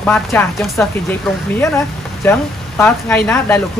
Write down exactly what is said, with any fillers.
บาดจ่าจังสกินใจตรงนี้นะจังตาไงนะได้หลุด